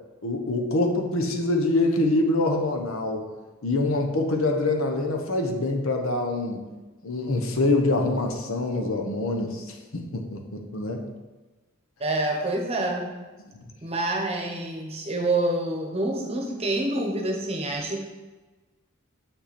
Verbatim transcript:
O, o corpo precisa de equilíbrio hormonal e um, um pouco de adrenalina faz bem para dar um, um, um freio de arrumação nos hormônios, né? É, pois é. Mas eu não, não fiquei em dúvida, assim. Acho